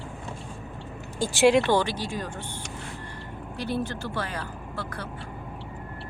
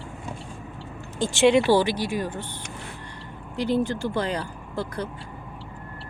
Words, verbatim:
içeri doğru giriyoruz. Birinci Dubai'ye bakıp